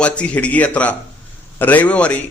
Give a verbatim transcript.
वाची हेडगी यात्रा रविवारी